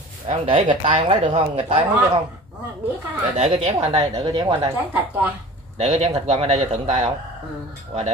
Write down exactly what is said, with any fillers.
Em để nghịch tay em lấy được không? Nghịch tay không được không? Biết để, để cái chén của anh đây, để cái chén của anh đây. Chén thịt ra. Để cái chén thịt qua bên đây cho thuận tay không? Ừ. Và để